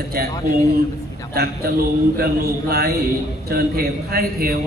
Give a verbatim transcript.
แจกองค์จัดจลุงเครื่องลูกไล่เชิญเทพไข่เทว